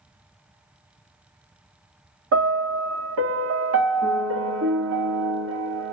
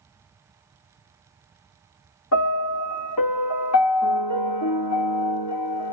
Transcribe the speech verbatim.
(no speech)